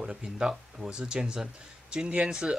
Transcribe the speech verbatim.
我的频道，我是健身。今天是